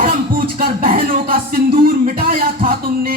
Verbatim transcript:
पूछकर बहनों का सिंदूर मिटाया था तुमने।